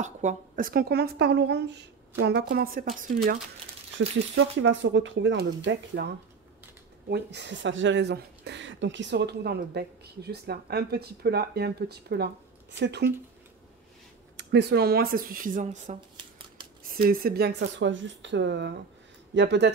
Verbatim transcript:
par quoi? Est-ce qu'on commence par l'orange? Ou on va commencer par celui-là? Je suis sûre qu'il va se retrouver dans le bec là. Oui, c'est ça, j'ai raison. Donc il se retrouve dans le bec, juste là. Un petit peu là et un petit peu là. C'est tout. Mais selon moi, c'est suffisant ça. C'est bien que ça soit juste... Euh... Il y a peut-être